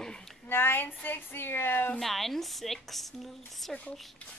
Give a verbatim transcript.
Nine, six, zero. Nine, six, circles.